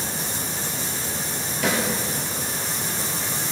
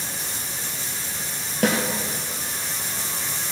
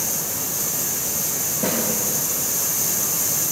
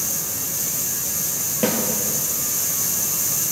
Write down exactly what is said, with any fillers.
(no speech)